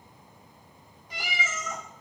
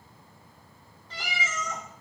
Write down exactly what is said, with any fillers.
(no speech)